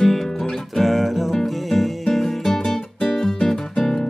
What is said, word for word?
encontrar alguém.